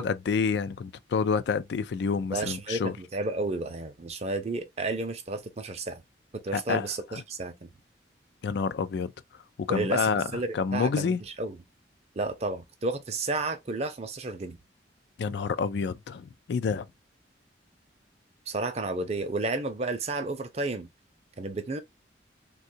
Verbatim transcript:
قد ايه يعني؟ كنت بتقعد وقت قد ايه في اليوم لا مثلا في الشوية كانت الشغل؟ متعبة قوي بقى، يعني الشوية دي أقل يوم اشتغلت اتناشر ساعة، كنت أ- بشتغل بال أ- ستاشر ساعة كمان. يا نهار ابيض. وكان وللأسف بقى السالري كان بتاعها كان مجزي؟ وحش قوي. لا طبعا كنت باخد في الساعة كلها خمستاشر جنيه. يا نهار ابيض. ايه ده؟ بصراحة كان عبودية، ولعلمك بقى الساعة الأوفر تايم كانت باتنين.